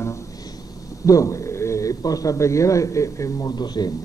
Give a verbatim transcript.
Dunque, il post alla preghiera è, è molto semplice.